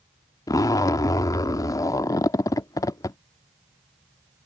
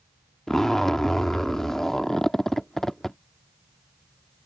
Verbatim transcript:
(no speech)